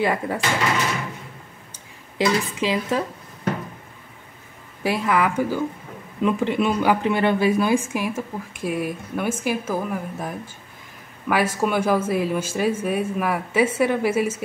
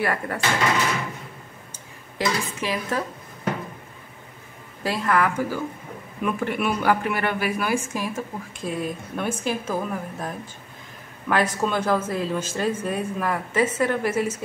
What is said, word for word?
Já que dá certo. Ele esquenta bem rápido. No, no, a primeira vez não esquenta, porque não esquentou, na verdade. Mas como eu já usei ele umas três vezes, na terceira vez ele esquentou.